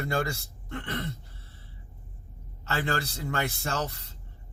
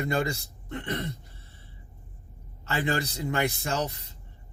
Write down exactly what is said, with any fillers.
I've noticed, I've noticed in myself